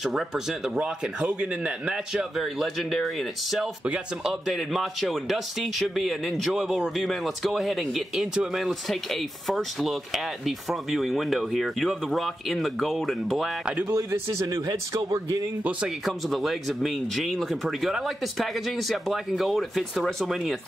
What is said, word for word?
to represent The Rock and Hogan in that matchup. Very legendary in itself. We got some updated Macho and Dusty. Should be an enjoyable review, man. Let's go ahead and get into it, man. Let's take a first look at the front viewing window here. You do have The Rock in the gold and black. I do believe this is a new head sculpt we're getting. Looks like it comes with the legs of Mean Gene. Looking pretty good. I like this packaging. It's got black and gold. It fits the WrestleMania